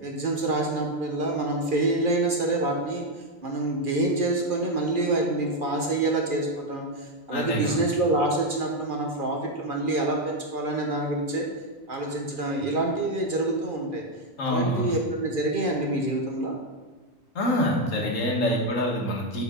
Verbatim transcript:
Exams రాసినప్పుడల్లా మనం fail అయినా సరే వాటిని మనం గెయిన్ చేసుకొని మళ్ళీ వాటిని పాస్ అయ్యేలా చేసుకుంటాం. అలాగే అదే. బిజినెస్‌లో లాస్ వచ్చినప్పుడు మనం ప్రాఫిట్‌లు మళ్ళీ ఎలా పెంచుకోవాలనే దాని గురించే ఆలోచించడం ఇలాంటివి జరుగుతూ ఉంటాయి. అవును. అలాంటివి ఎప్పుడైనా జరిగాయండి మీ జీవితంలో? ఆ! జరిగాయండి. అయి కూడా మన జీ